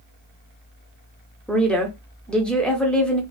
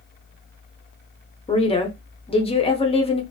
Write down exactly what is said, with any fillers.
Reader, did you ever live in a